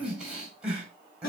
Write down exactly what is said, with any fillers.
(no speech)